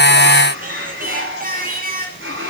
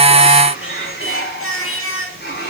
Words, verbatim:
(no speech)